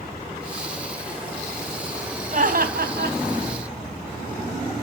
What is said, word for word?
(no speech)